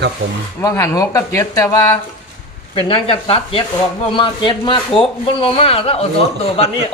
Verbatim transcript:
ครับผมบางหันหกกับเจ็ดแต่ว่าเป็นยังจะตัดเจ็ดออกมาเจ็ดมาหกมันมามาแล้วเอาสองตัวบันนี้